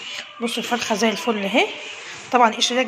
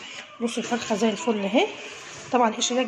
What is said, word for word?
بصوا الفرخه زي الفل اهي. طبعا القشر ده